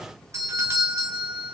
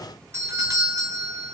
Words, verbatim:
(no speech)